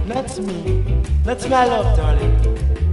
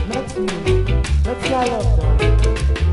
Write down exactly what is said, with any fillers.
Let's me. Let's fly love, darling.